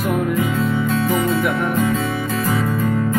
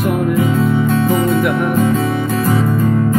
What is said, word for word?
sun is going down.